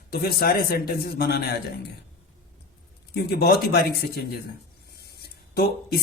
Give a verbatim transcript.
तो फिर सारे सेंटेंसेस बनाने आ जाएंगे, क्योंकि बहुत ही बारीक से चेंजेस हैं। तो